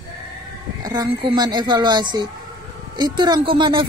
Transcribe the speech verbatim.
Rangkuman evaluasi. Itu rangkuman evaluasi.